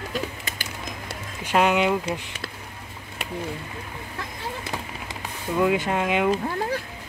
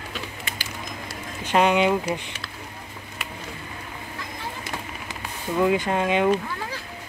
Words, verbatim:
sangang ewu guys. Tuku iki sangang ewu.